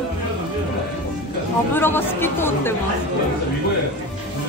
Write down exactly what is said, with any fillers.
油が透き通ってます。